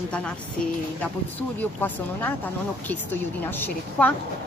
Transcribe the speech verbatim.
allontanarsi da Pozzuoli. Io qua sono nata, non ho chiesto io di nascere qua,